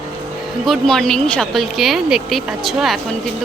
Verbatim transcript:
Good morning সকলকে। দেখতেই পাচ্ছ এখন কিন্তু